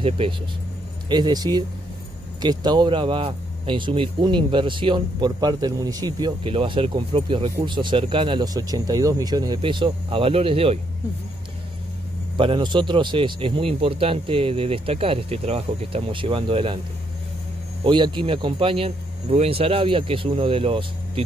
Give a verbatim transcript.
de pesos. Es decir, que esta obra va a insumir una inversión por parte del municipio, que lo va a hacer con propios recursos, cercana a los ochenta y dos millones de pesos a valores de hoy. Uh-huh. Para nosotros es, es muy importante de destacar este trabajo que estamos llevando adelante. Hoy aquí me acompañan Rubén Sarabia, que es uno de los